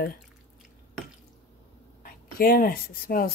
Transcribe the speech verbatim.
My goodness, it smells